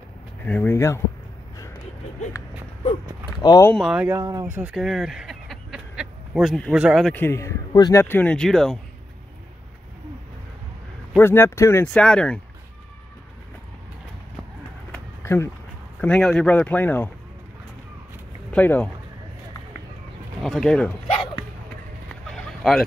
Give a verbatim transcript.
There we go. Oh my God, I was so scared. Where's where's our other kitty? Where's Neptune and Judo? Where's Neptune and Saturn? Come come hang out with your brother Plano. Plato. Alpha Gato.